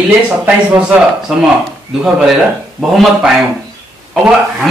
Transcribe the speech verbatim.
ले सत्ताइस वर्षसम्म दुःख गरेर बहुमत पायौं। अब